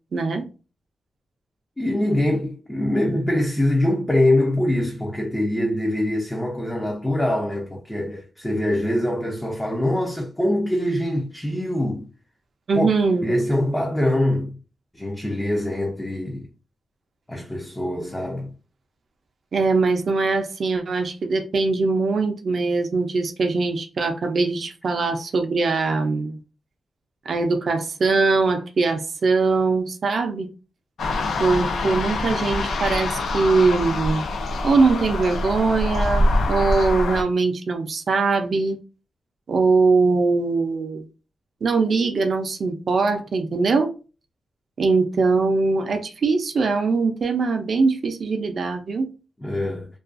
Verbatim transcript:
né? E ninguém me- precisa de um prêmio por isso, porque teria, deveria ser uma coisa natural, né? Porque você vê, às vezes, uma pessoa fala, nossa, como que ele é gentil. Pô, Uhum. esse é um padrão, gentileza entre as pessoas, sabe? É, mas não é assim, eu acho que depende muito mesmo disso que a gente, que eu acabei de te falar sobre a, a educação, a criação, sabe? Porque muita gente parece que ou não tem vergonha, ou realmente não sabe, ou não liga, não se importa, entendeu? Então, é difícil, é um tema bem difícil de lidar, viu? É.